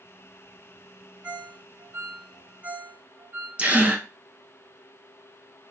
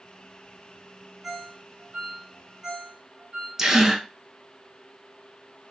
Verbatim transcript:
(no speech)